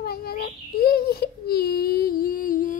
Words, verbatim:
Oh my god.